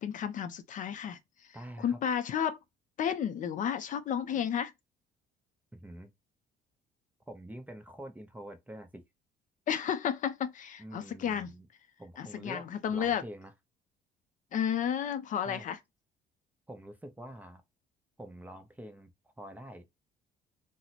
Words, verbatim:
เป็นคำถามสุดท้ายค่ะ ได้คุณปาครับชอบเต้นหรือว่าชอบร้องเพลงคะ อือหือผมยิ่งเป็นโคตรอินโทรเวิร์ตด้วยนะสิอืเอาสักอย่างมผมคเอาสักอย่างงเลือกร้อถ้าต้องเลือกงเพลงนะเออเพราะอะไรคะใช่ผมรู้สึกว่าผมร้องเพลงพอได้